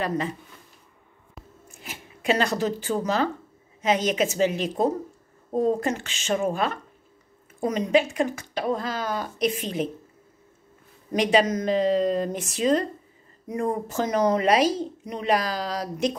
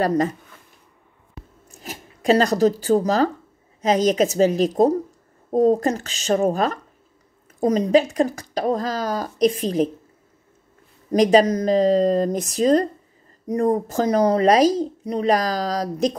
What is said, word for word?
لما كناخذوا الثومه ها هي كتبان لكم وكنقشروها ومن بعد كنقطعوها افيلي. Mesdames, messieurs, nous prenons l'ail, nous la découpons.